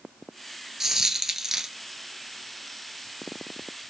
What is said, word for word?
(no speech)